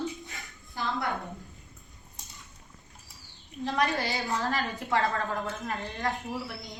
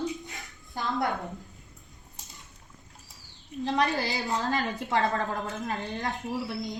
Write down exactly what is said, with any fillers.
சாம்பார் இந்த மாதிரி முத நாள் வச்சு பட பட பட படன்னு நல்லா சூடு பண்ணி